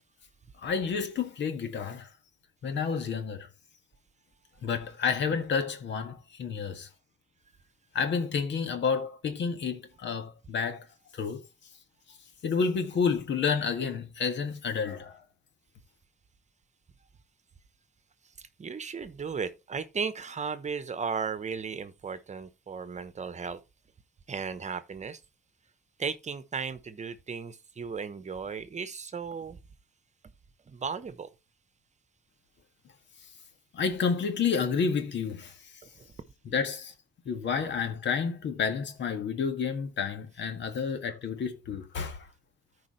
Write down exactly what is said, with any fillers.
I used to play guitar when I was younger, but I haven't touched one in years. I've been thinking about picking it up back through. It will be cool to learn again as an adult. You should do it. I think hobbies are really important for mental health and happiness. Taking time to do things you enjoy is so valuable. I completely agree with you. That's why I'm trying to balance my video game time and other activities too.